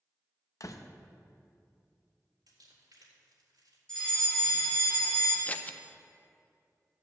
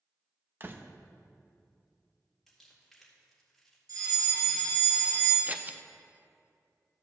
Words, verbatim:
(no speech)